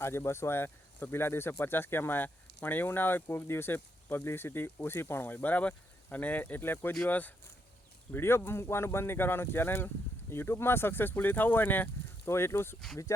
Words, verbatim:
આજે બસો આવ્યા તો પેલા દિવસે પચાસ કેમ આવ્યા, પણ એવું ના હોય, કોઈક દિવસે પબ્લિસિટી ઓછી પણ હોય, બરાબર। અને એટલે કોઈ દિવસ વિડીયો મૂકવાનું બંધ નહીં કરવાનું। ચેનલ યુટ્યુબમાં સક્સેસફુલી થવું હોય ને તો એટલું વિચાર